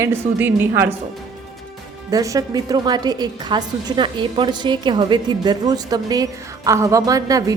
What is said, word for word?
And સુધી નિહાળશો। દર્શક મિત્રો માટે એક ખાસ સૂચના એ પણ છે કે હવેથી દરરોજ તમને આ હવામાનના